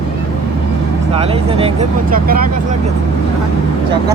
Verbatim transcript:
चालायचं नाही, मग चक्कर कसला घेत चक्कर